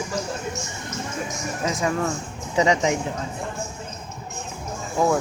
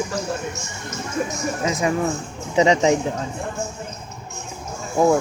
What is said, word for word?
Nasa mo, tara tayo doon. Forward.